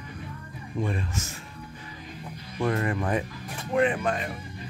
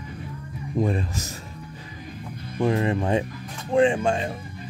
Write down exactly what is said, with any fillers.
What else? Where am I? Where am I?